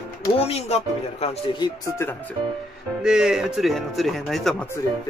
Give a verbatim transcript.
ウォーミングアップみたいな感じで火釣ってたんですよ。で、釣れへんの釣れへんの、実はまあ釣れる。